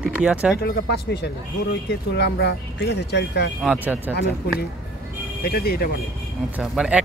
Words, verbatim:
কি আছে এটা হলো পাঁচ মিশালে বড়ই তেঁতুল আমরা ঠিক আছে চালটা আচ্ছা আচ্ছা আচ্ছা আমের কুলি এটা দিয়ে এটা বানাই আচ্ছা মানে